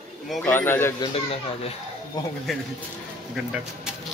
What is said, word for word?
खाना जा गंडक ना खा जाए गंडक